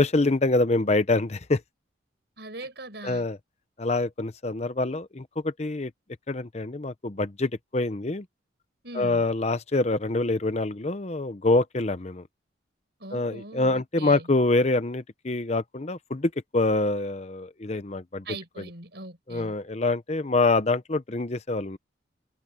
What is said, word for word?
దోసలు తింటాం గదా! మేము బయట అంటే. అదే కదా! ఆ! అలాగ కొన్ని సందర్భాల్లో ఇంకొకటి ఎ ఎక్కడంటే అండి మాకు బడ్జెట్ ఎక్కువయింది. హ్మ్. ఆహ్, లాస్ట్ ఇయర్ రెండు వేల ఇరవై నాలుగులో గోవాకెళ్ళాం మేము. ఆ! ఓహో! ఆ! అంటే ఓకే. మాకు వేరే అన్నిటికి గాకుండా ఫుడ్‌కెక్కువ ఇదయింది మాకు బడ్జెట్ ఎక్కువయింది. అయిపోయింది. ఓకే. ఆ! ఎలా అంటే మా దాంట్లో డ్రింక్ జేసేవాళ్ళం.